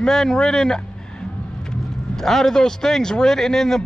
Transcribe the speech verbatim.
Men ridden out of those things, ridden in the